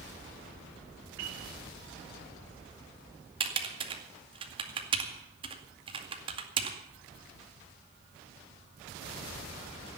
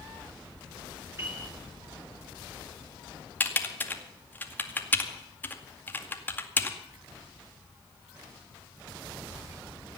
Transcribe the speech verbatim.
(no speech)